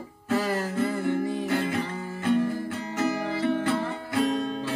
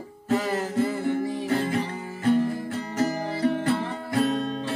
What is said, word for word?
(no speech)